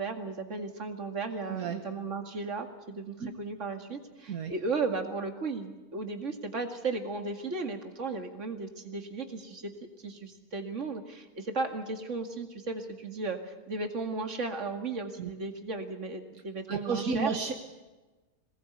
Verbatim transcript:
on les appelle les cinq d'Anvers. Il y a Ouais. notamment Margiela qui est devenue très connue par la suite et Oui. eux, bah, pour le coup, ils au début, c'était pas, tu sais, les grands défilés, mais pourtant il y avait quand même des petits défilés qui suscéti qui suscitaient du monde et c'est pas une question aussi, tu sais, parce que tu dis, heu, des vêtements moins chers. Alors oui, il y a aussi Mmh. des défilés avec des mé des Bah, vêtements quand moins je dis chers. moins cher